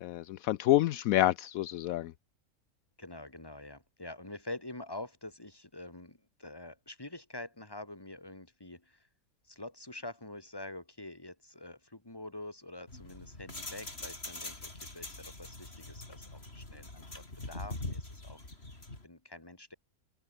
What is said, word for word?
Äh, so 'n Phantomschmerz sozusagen. Genau, genau, ja. Ja, und mir fällt eben auf, dass ich, ähm, da Schwierigkeiten habe, mir irgendwie Slots zu schaffen, wo ich sage: „Okay, jetzt, äh, Flugmodus oder zumindest Handy weg“, weil ich dann denke: „Okay, vielleicht ist ja doch was Wichtiges, was auch schnell 'ne Antwort bedarf.“ Mir ist es auch ich bin kein Mensch, der